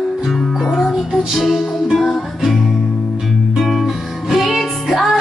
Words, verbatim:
心に閉じ込